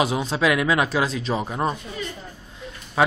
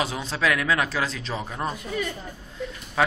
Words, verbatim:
Non sapere nemmeno a che ora si gioca, no?